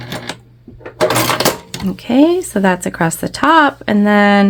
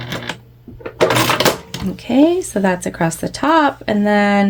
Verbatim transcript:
Okay, so that's across the top, and then